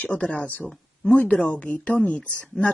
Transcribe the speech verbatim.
od razu. Mój drogi, to nic, na